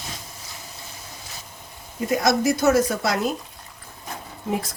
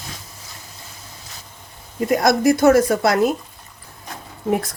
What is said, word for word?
इथे अगदी थोडंसं पाणी मिक्स